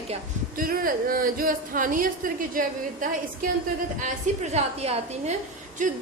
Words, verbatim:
क्या तो जो स्थानीय स्तर की जैव विविधता है, इसके अंतर्गत ऐसी प्रजातियां आती हैं जो